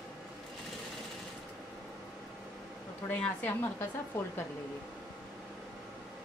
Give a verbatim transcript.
तो थोड़ा यहाँ से हम हल्का सा फोल्ड कर लेंगे।